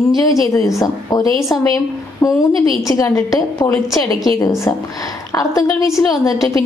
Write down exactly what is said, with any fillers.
Enjoy ചെയ്ത ദിവസം, ഒരേ സമയം മൂന്ന് ബീച്ച് കണ്ടിട്ട് പൊളിച്ചടക്കിയ ദിവസം. അർത്തുങ്കൽ ബീച്ചിൽ വന്നിട്ട്